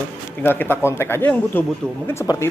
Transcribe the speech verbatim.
tinggal kita kontak aja yang butuh-butuh. Mungkin seperti itu.